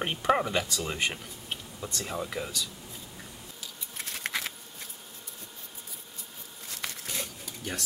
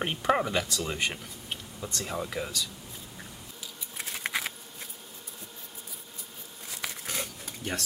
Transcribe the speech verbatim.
Pretty proud of that solution. Let's see how it goes. Yes.